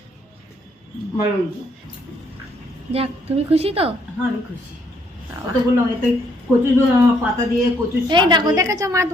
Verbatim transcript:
যাক, তুমি খুশি তো? হ্যাঁ আমি খুশি। কতগুলো এতে কচু পাতা দিয়ে কচু এই দেখো দেখেছো মা